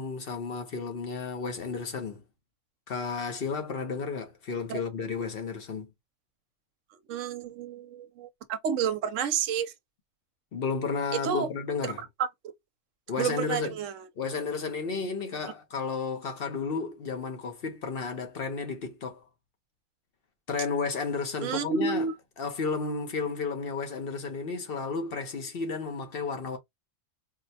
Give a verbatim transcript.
sama filmnya Wes Anderson. Kak Sheila pernah dengar nggak film-film dari Wes Anderson? Hmm, aku belum pernah sih. Belum pernah, Itu belum pernah dengar. Wes belum pernah Anderson. dengar. Wes Anderson ini ini Kak, kalau Kakak dulu zaman Covid pernah ada trennya di TikTok. Tren Wes Anderson. Pokoknya Hmm, eh, film-film filmnya Wes Anderson ini selalu presisi dan memakai warna